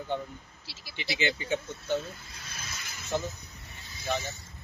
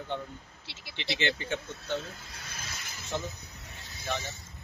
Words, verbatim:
কারণ টিটিকে pick up করতে হবে। চলো যাওয়া যাক।